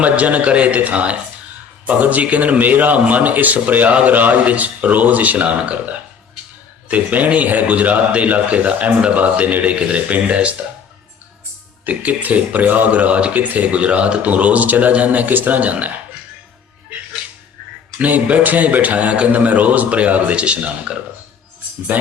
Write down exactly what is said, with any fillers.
ਮੱਜਨ ਕਰੇ ਤੇ ਥਾਂ। ਭਗਤ ਜੀ ਕਹਿੰਦੇ ਮੇਰਾ ਮਨ ਇਸ ਪ੍ਰਯਾਗਰਾਜ ਵਿੱਚ ਰੋਜ਼ ਇਸ਼ਨਾਨ ਕਰਦਾ ਤੇ ਬਹਿਣੀ ਹੈ ਗੁਜਰਾਤ ਦੇ ਇਲਾਕੇ ਦਾ, ਅਹਿਮਦਾਬਾਦ ਦੇ ਨੇੜੇ ਕਿਧਰੇ ਪਿੰਡ ਹੈ ਇਸਦਾ, ਤੇ ਕਿੱਥੇ ਪ੍ਰਯਾਗਰਾਜ ਕਿੱਥੇ ਗੁਜਰਾਤ, ਤੂੰ ਰੋਜ਼ ਚਲਾ ਜਾਣਾ, ਕਿਸ ਤਰ੍ਹਾਂ ਜਾਣਾ? ਨਹੀਂ, ਬੈਠਿਆਂ ਹੀ ਬੈਠਾਇਆ ਕਹਿੰਦਾ ਮੈਂ ਰੋਜ਼ ਪ੍ਰਯਾਗ ਦੇ ਚ ਇਸ਼ਨਾਨ ਕਰਦਾ।